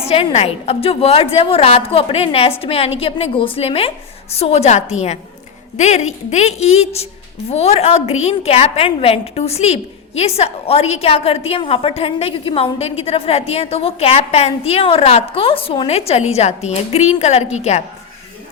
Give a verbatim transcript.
And night. अब जो birds है वो रात को अपने नेस्ट में यानी कि अपने घोंसले में सो जाती हैं। दे दे ईच वोर अ green cap and went to sleep. ये स, और ये क्या करती है, वहाँ पर ठंड है क्योंकि माउंटेन की तरफ रहती हैं, तो वो कैप पहनती हैं और रात को सोने चली जाती हैं, ग्रीन कलर की कैप।